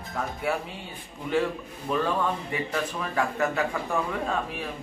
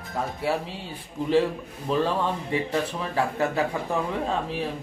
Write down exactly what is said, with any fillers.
কালকে আমি স্কুলে বললাম আমি দেড়টার সময় ডাক্তার দেখাতে হবে, আমি